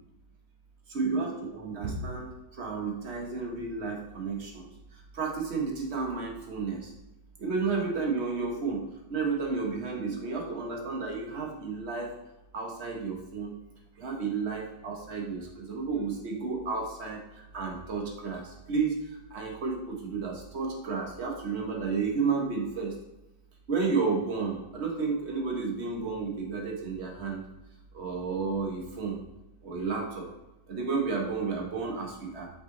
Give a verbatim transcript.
So you have to understand prioritizing real life connections, practicing digital mindfulness. You know, not every time you're on your phone, not every time you're behind the screen, you have to understand that you have a life outside your phone, you have a life outside your screen. Some people will say go outside and touch grass. Please, I encourage people to do that. Touch grass. You have to remember that you're a human being first. When you're born, I don't think anybody is being born with a gadget in their hand or a phone or a laptop. I think when we are born, we are born as we are.